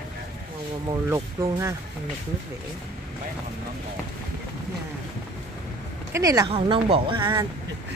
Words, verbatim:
màu, màu lục luôn ha, màu lục nước biển. Mấy hòn non bộ. Cái này là hòn non bộ hả anh?